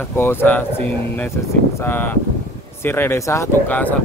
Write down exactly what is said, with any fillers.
cosas, sin necesitar, si regresas a tu casa